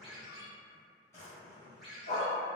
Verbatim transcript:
(no speech)